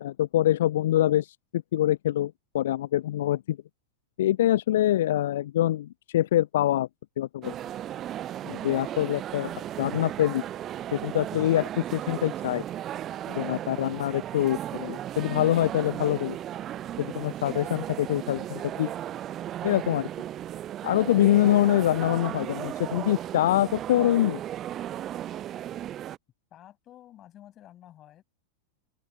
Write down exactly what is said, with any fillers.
আহ, তো পরে সব বন্ধুরা বেশ তৃপ্তি করে খেলো, পরে আমাকে ধন্যবাদ দিল। তো এটাই আসলে আহ, একজন শেফের পাওয়া, সত্যি কথা বলতে, যে আসলে একটা রান্না প্রেমী সে কিন্তু আসলে এই অ্যাপ্রিসিয়েশনটাই চায়, যে না, তার রান্নার একটু যদি ভালো হয় তাহলে ভালো বলবে, যদি কোনো সাজেশন থাকে সেই সাজেশনটা দিই, এরকম আর কি। আরো তো বিভিন্ন ধরনের রান্না বান্না হয়, যেমন হচ্ছে তুমি কি চা করতে পারো বন্ধু? চা তো মাঝে মাঝে রান্না হয়।